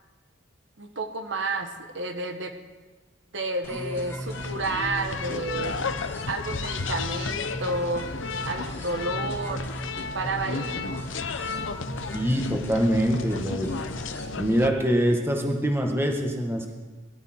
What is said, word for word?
un poco más eh, de, de, de, de suturar, de algún medicamento, algún dolor, y paraba ahí, ¿no? Sí, totalmente. Mira que estas últimas veces en las